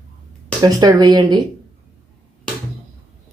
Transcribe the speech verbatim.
Custard వేయండి.